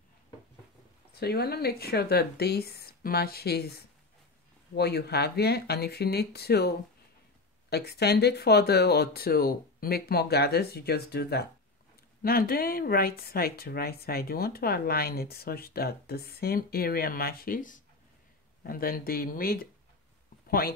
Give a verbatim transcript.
So you want to make sure that this matches what you have here, and if you need to extend it further or to make more gathers, you just do that. Now doing right side to right side, you want to align it such that the same area matches, and then the mid point